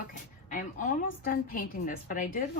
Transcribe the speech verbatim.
Okay, I am almost done painting this, but I did